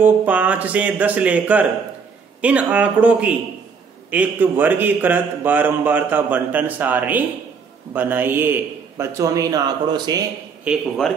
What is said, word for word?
तो पांच से दस लेकर इन आंकड़ों की एक वर्गीकृत बारंबारता बंटन सारणी बनाइए। बच्चों, हमें इन आंकड़ों से एक वर्ग